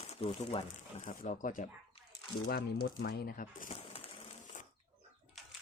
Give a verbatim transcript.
ดูทุกวันนะครับเราก็จะดูว่ามีมดไหมนะครับ